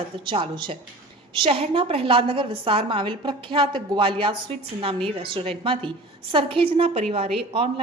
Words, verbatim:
ચાલુ છે. શહેરના પ્રહલાદનગર વિસ્તારમાં આવેલ પ્રખ્યાત ગ્વાલિયા સ્વીટ્સ નામની રેસ્ટોરન્ટમાંથી સરખેજના પરિવારે ઓનલાઈન